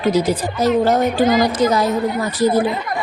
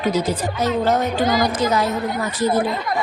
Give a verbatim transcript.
একটু দিতে চায়, তাই ওরাও একটু ননদকে গায়ে হলুদ মাখিয়ে দিল।